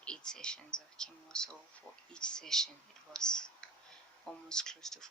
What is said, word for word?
eight sessions of chemo. So for each session it was almost close to